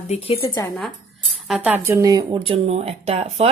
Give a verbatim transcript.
দেখাতে চায় না, তার জন্য ওর জন্য একটা